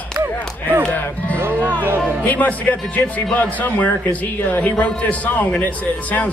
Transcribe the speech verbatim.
And uh, he must have got the gypsy bug somewhere, because he uh, he wrote this song, and it, it sounds